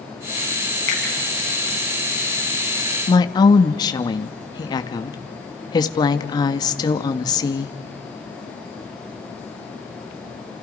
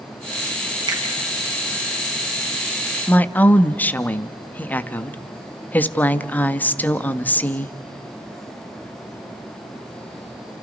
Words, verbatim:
My own showing, he echoed, his blank eyes still on the sea.